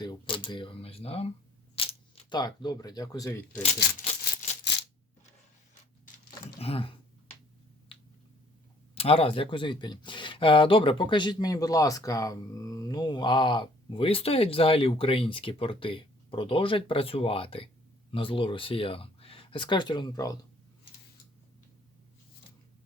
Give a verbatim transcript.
Подивимось, да? Так, добре, дякую за відповідь. Гаразд, дякую за відповідь. Добре, покажіть мені, будь ласка, ну, а вистоять взагалі українські порти? Продовжать працювати на зло росіянам? Скажіть ровно правду.